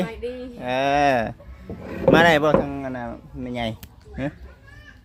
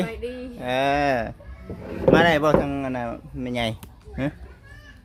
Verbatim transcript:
ไปดีเออมาได้บ่ทางอันน่ะแม่ใหญ่ฮะ